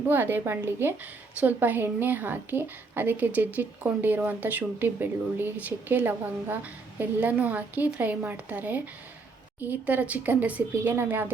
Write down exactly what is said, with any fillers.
ಅದೇ ಬಾಣಲಿಗೆ ಸ್ವಲ್ಪ ಎಣ್ಣೆ ಹಾಕಿ ಅದಕ್ಕೆ ಜಜ್ಜಿಟ್ಕೊಂಡಿರುವಂಥ ಶುಂಠಿ ಬೆಳ್ಳುಳ್ಳಿ ಚಕ್ಕೆ ಲವಂಗ ಎಲ್ಲನೂ ಹಾಕಿ ಫ್ರೈ ಮಾಡ್ತಾರೆ. ಈ ಥರ ಚಿಕನ್ ರೆಸಿಪಿಗೆ ನಾವು ಯಾವುದೇ